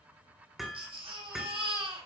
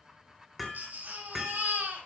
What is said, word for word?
(no speech)